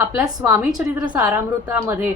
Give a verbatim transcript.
आपल्या स्वामी चरित्र सारामृतामध्ये